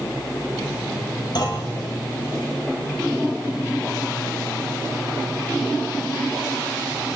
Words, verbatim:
(no speech)